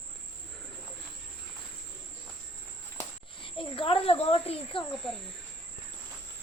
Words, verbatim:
எங்கள் கார்டனில் கோவா ட்ரீ இருக்குது, அங்கே பாருங்கள்.